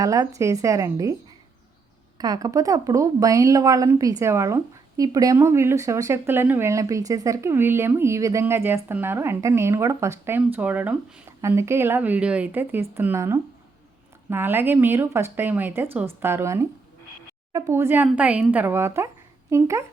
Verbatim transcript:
అలా చేశారండి. కాకపోతే అప్పుడు బయళ్ళ వాళ్ళని పిలిచేవాళ్ళం, ఇప్పుడేమో వీళ్ళు శివశక్తులను వీళ్ళని పిలిచేసరికి వీళ్ళేమో ఈ విధంగా చేస్తున్నారు. అంటే నేను కూడా ఫస్ట్ టైం చూడడం, అందుకే ఇలా వీడియో అయితే తీస్తున్నాను. నాలాగే మీరు ఫస్ట్ టైం అయితే చూస్తారు అని. పూజ అంతా అయిన తర్వాత ఇంకా